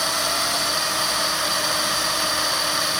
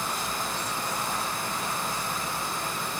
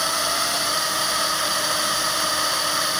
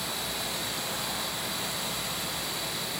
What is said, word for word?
(no speech)